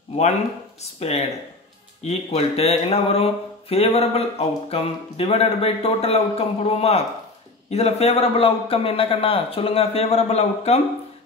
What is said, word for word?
one spade equal to என்ன வரும் favorable outcome divided by total outcome போடுவோமா இதுல favorable outcome என்ன கண்ணா சொல்லுங்க favorable outcome